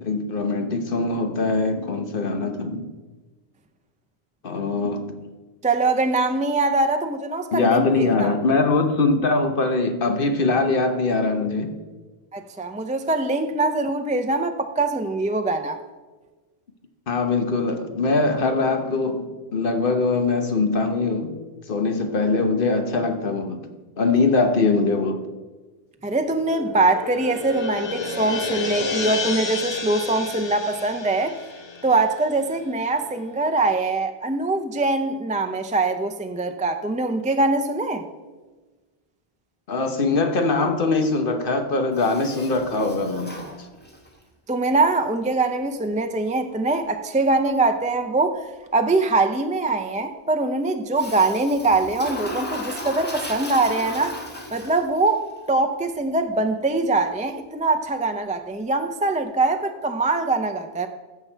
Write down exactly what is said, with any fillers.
एक romantic song होता है, कौन सा गाना था? अ, चलो अगर नाम नहीं याद आ रहा तो मुझे ना उसका याद लिंक नहीं आ भेजना। रहा, मैं रोज सुनता हूँ पर अभी फिलहाल याद नहीं आ रहा मुझे। अच्छा, मुझे उसका लिंक ना जरूर भेजना, मैं पक्का सुनूंगी वो गाना। हाँ बिल्कुल, मैं हर रात को लगभग मैं सुनता ही हूँ सोने से पहले, मुझे अच्छा लगता है बहुत और नींद आती है मुझे बहुत। अरे तुमने बात करी ऐसे रोमांटिक सॉन्ग सुनने की और तुम्हें जैसे स्लो सॉन्ग सुनना पसंद है, तो आजकल जैसे एक नया सिंगर आया है, अनूप जैन नाम है शायद वो सिंगर का, तुमने उनके गाने सुने? आ, सिंगर का नाम तो नहीं सुन रखा है पर गाने सुन रखा होगा मैंने कुछ। तुम्हें ना उनके गाने भी सुनने चाहिए, इतने अच्छे गाने गाते हैं वो। अभी हाल ही में आए हैं पर उन्होंने जो गाने निकाले हैं और लोगों को जिस कदर पसंद आ रहे हैं ना, मतलब वो टॉप के सिंगर बनते ही जा रहे हैं। इतना अच्छा गाना गाते हैं, यंग सा लड़का है पर कमाल गाना गाता है।